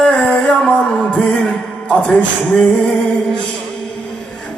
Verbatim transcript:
Yaman bir ateşmiş